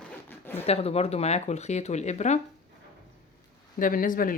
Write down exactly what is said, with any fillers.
وتاخدوا برضو معاكم الخيط والإبرة. ده بالنسبة